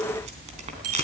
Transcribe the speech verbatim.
(no speech)